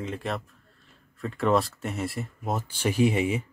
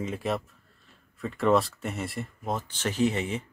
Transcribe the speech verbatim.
लेके आप फिट करवा सकते हैं इसे। बहुत सही है ये।